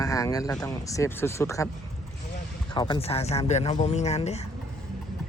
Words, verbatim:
หาเงินเราต้องเซฟสุดๆครับเขาพรรษาสามเดือนเขาบ่มีงานเด้